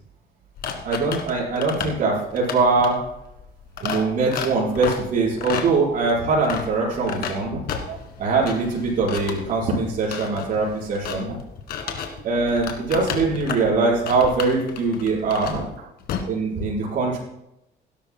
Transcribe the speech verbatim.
I don't I, I don't think I've ever you know met one face to face. Although I have had an interaction with one, I had a little bit of a counseling session, a therapy session, and it just made me realize how very few they are in in the country